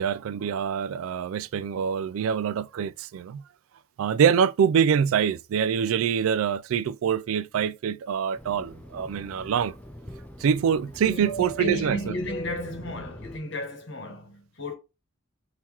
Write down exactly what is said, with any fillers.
Jharkhand, Bihar, uh, West Bengal. We have a lot of crates. You know, uh, they are not too big in size. They are usually either uh, three to four feet, five feet uh, tall. I mean, uh, long. Three, four, three feet, four feet You, is you, maximum. you think that's small? You think that's small? Four